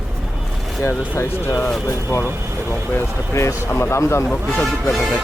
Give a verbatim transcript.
পেঁয়াজের সাইজটা বেশ বড় এবং পেঁয়াজটা ফ্রেশ। আমরা দাম জানবো কৃষক বিক্রেতা থেকে।